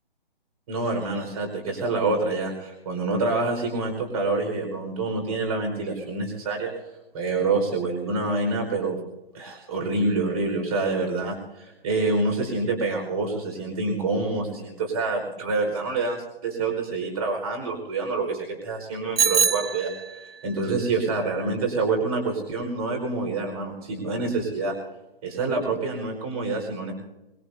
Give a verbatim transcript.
No, hermano, exacto, es que esa es la otra ya. Cuando uno trabaja así con estos calores y de pronto uno tiene la ventilación necesaria, pues, bro, se vuelve una vaina, pero horrible, horrible. O sea, de verdad, eh, uno se siente pegajoso, se siente incómodo, se siente, o sea, de verdad no le das deseos de seguir trabajando, estudiando, lo que sea que estés haciendo dentro del cuarto ya. Entonces, sí, o sea, realmente se ha vuelto una cuestión no de comodidad, hermano, sino de necesidad. Esa es la propia, no es comodidad, sino necesidad.